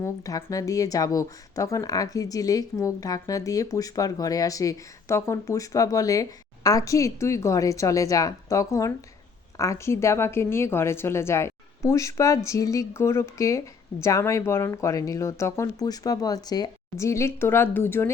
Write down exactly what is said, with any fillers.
মুখ ঢাকনা দিয়ে যাব। তখন আঁখি ঝিলিক মুখ ঢাকনা দিয়ে পুষ্পার ঘরে আসে। তখন পুষ্পা বলে, আঁখি তুই ঘরে চলে যা। তখন আঁখি দেবাকে নিয়ে ঘরে চলে যায়। পুষ্পা ঝিলিক গৌরবকে জামাই বরণ করে নিল। তখন পুষ্পা বলছে, ঝিলিক তোরা দুজনে